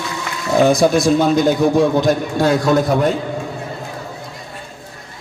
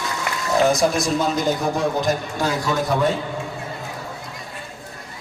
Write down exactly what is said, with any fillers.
सान्थि सन्मान बिलाइखौबो गथायनो खावलायखाबाय।